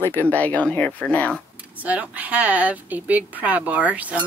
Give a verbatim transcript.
sleeping bag on here for now. So I don't have a big pry bar, so I'm